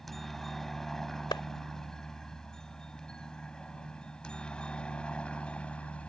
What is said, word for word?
(no speech)